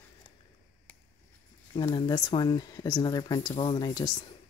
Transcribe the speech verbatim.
And then this one is another printable, and then I just